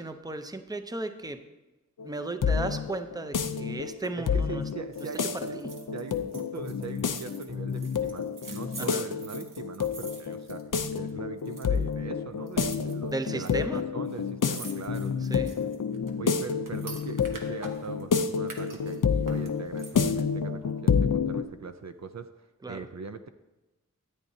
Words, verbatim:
sino por el simple hecho de que me doy, te das cuenta de que este mundo sí, no, es, si, no si está hecho para ti. Si hay un punto de si hay un cierto nivel de víctima, no solo eres una víctima, ¿no? Pero si, o sea, eres una víctima de, de eso, ¿no? De, de los, del de sistema. ¿no? Del sistema, claro. Sí. Oye, per, perdón que, que sea estado bastante una plática aquí. Oye, te agradezco que me tengas la confianza de contarme esta clase de cosas. Claro. Eh, pero ya me te